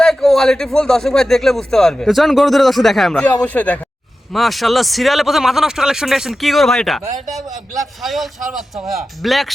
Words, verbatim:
Quality full দর্শক ভাই দেখলে বুঝতে পারবে। তো চলুন গরু দুটো দর্শক দেখাই আমরা। জি অবশ্যই দেখা। মাশাআল্লাহ সিরিয়ালে প্রথমে মাথা নষ্ট কালেকশন নিয়ে আসেন, কি গরু ভাই এটা? ভাই এটা ব্ল্যাক সাইওয়াল সার বাচ্চা ভাইয়া। ব্ল্যাক